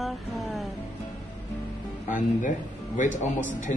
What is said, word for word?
And uh, with almost ten